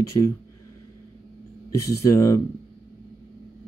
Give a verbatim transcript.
To this is the